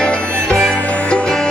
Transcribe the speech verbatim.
(no speech)